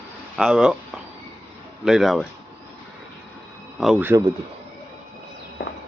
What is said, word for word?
આવ્યો લઈને આવે આવું છે બધું.